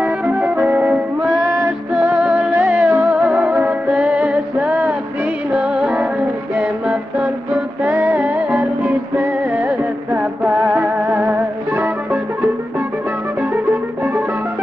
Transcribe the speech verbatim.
Μες στο λέω δεν σ' αφήνω και μ' αυτόν που θέλεις δεν θα πας.